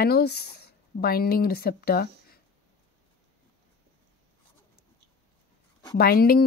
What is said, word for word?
mannose binding receptor binding